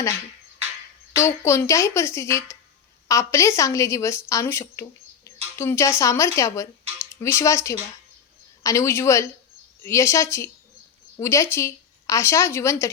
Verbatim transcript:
नाही. तो कोणत्याही परिस्थितीत आपले चांगले दिवस आणू शकतो. तुमच्या सामर्थ्यावर विश्वास ठेवा आणि उज्ज्वल यशाची उद्याची आशा जिवंत ठेवा.